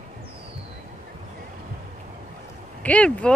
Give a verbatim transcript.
Good boy.